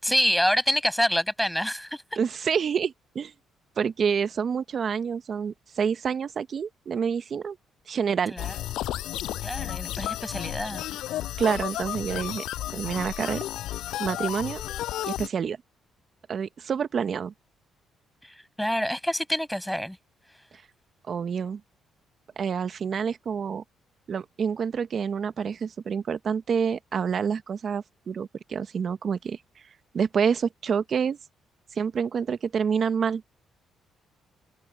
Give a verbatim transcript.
Sí, ahora tiene que hacerlo, qué pena. Sí, porque son muchos años, son seis años aquí de medicina general. Claro, claro, y después especialidad. Claro, entonces yo dije, termina la carrera, matrimonio y especialidad. Así, súper planeado, Claro, es que así tiene que ser. obvio. Eh, al final es como, lo, yo encuentro que en una pareja es súper importante hablar las cosas a futuro, porque o si no, como que después de esos choques siempre encuentro que terminan mal.